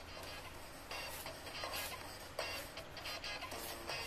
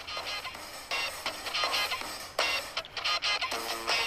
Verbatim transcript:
(no speech)